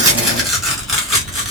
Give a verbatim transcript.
(no speech)